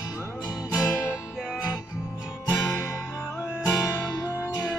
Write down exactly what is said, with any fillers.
(no speech)